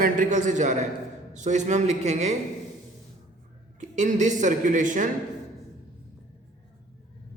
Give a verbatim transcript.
Ventricle से जा रहा है। सो so, इसमें हम लिखेंगे कि इन दिस सर्कुलेशन